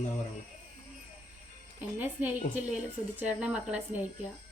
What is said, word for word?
എന്നെ സ്നേഹിച്ചില്ലേലും സുധിച്ചേട്ടനെ മക്കളെ സ്നേഹിക്കുക.